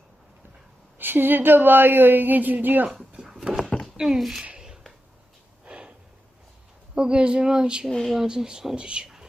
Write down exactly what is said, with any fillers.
Sizi de banyoya getireceğim. O gözümü açıyor zaten sadece.